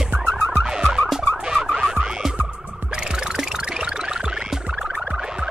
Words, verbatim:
(no speech)